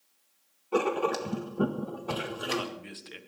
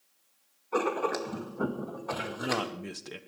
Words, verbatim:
Not missed any.